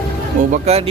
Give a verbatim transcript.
O baka di